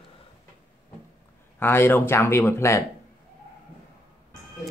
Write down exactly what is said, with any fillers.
hai rong trăm viên một plate